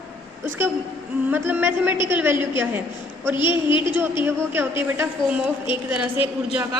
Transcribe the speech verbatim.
उसका मतलब mathematical value क्या है। और ये हीट जो होती है वो क्या होती है बेटा, फॉर्म ऑफ एक तरह से ऊर्जा का